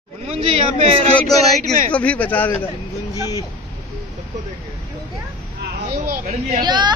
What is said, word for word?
मुनमुन जी यहाँ पे राइट में, राइट में किसको भी बचा देगा। मुनमुन जी सबको देंगे।